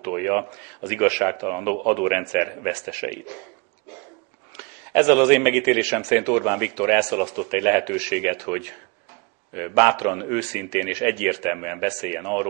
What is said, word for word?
tolja az igazságtalan adórendszer veszteseit. Ezzel az én megítélésem szerint Orbán Viktor elszalasztott egy lehetőséget, hogy bátran, őszintén és egyértelműen beszéljen arról,